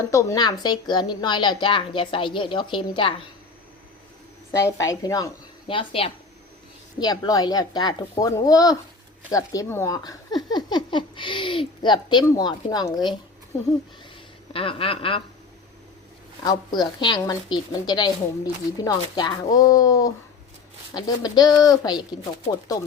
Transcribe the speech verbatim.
ต้มน้ำใส่เกลือนิดหน่อยแล้วจ้าอย่าใส่เยอะเดี๋ยวเค็มจ้าใส่ไปพี่น้องแนวแซ่บเรียบร้อยแล้วจ้าทุกคนโว้เกือบเต็มหม้อ เกือบเต็มหม้อพี่น้องเลย เอาเอาเอาเอาเปลือกแห้งมันปิดมันจะได้หอมดีๆพี่น้องจ้าโอ้มาเด้อมาเด้อใครอยากกินข้าวโพดต้ม